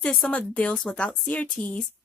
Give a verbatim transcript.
practice some of the drills without C R Ts,